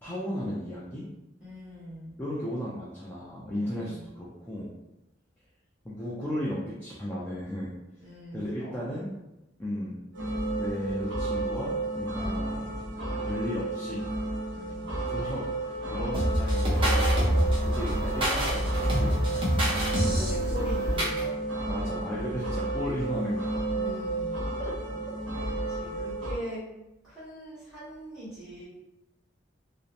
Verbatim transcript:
파혼하는 이야기? 음. 요렇게 워낙 많잖아. 인터넷에서도 그렇고. 뭐 그럴 일 없겠지 나는. 음. 그래서 일단은 음, 내 여자친구와 뭔가 별일 없이 그래서 결혼하자. 맞아, 말 그대로 진짜 꼴리하는 거. 그렇게 큰 산이지